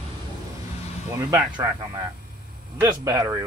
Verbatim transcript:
Let me backtrack on that. This battery